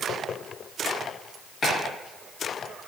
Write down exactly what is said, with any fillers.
(no speech)